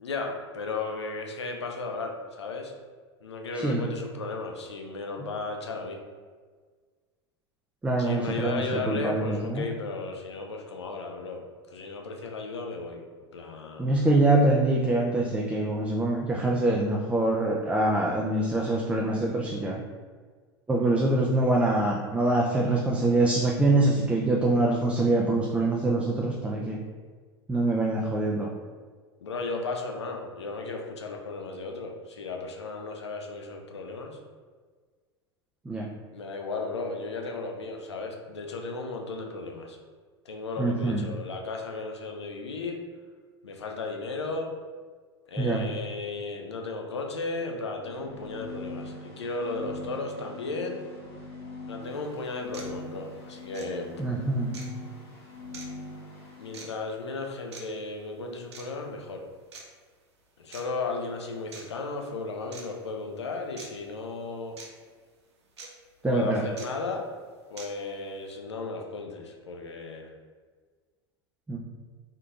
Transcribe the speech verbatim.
Ya, pero que es que paso de hablar, ¿sabes? No quiero que me cuente Sí, sus problemas, si me los va a echar a mí. claro, Si nadie me se ayuda a cree ser ayudarle, culpable, pues ok, ¿no? pero si no, pues como ahora, bro. Pues si no aprecias la ayuda, me voy. En Y plan, es que ya aprendí que antes de que como se pongan a quejarse, mejor a administrarse los problemas de otros y ya. Porque los otros no van a, no van a hacer responsabilidad de sus acciones, así que yo tomo la responsabilidad por los problemas de los otros para que no me vayan jodiendo. bro, yo paso, hermano. Yo no quiero escuchar los problemas de otro. Si la persona no sabe asumir sus problemas, Ya. me da igual, bro. Yo ya tengo los míos, ¿sabes? De hecho, tengo un montón de problemas. Tengo lo que te he Ujú. dicho, la casa que no sé dónde vivir, me falta dinero, Ya. eh, no tengo coche, en plan, tengo un puñado de problemas. Y quiero lo de los toros también. En plan, tengo un puñado de problemas, bro. Así que, Ujú. mientras menos gente me cuente sus problemas, mejor. Solo alguien así muy cercano, fue una mami, me los puede contar y si no Pero puedo bueno, hacer nada, pues no me los cuentes, porque